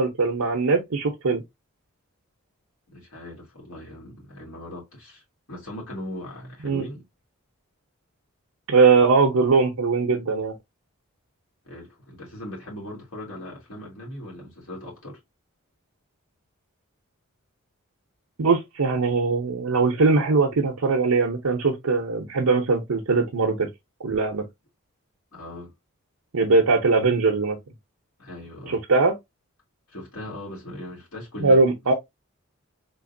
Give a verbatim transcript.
انت مع الناس تشوف فيلم. مش عارف والله يعني ما جربتش، بس هما كانوا مم. حلوين. اه آه، كلهم حلوين جدا يعني. حلو. انت اساسا بتحب برضه تتفرج على افلام اجنبي ولا مسلسلات اكتر؟ بص يعني لو الفيلم حلو اكيد هتفرج عليه. يعني مثلا شفت، بحب مثلا سلسلة مارفل كلها مثلا، اه. يبقى بتاعت الافينجرز مثلا. ايوه. شفتها؟ شفتها اه، بس ما- يعني ما شفتهاش كلها.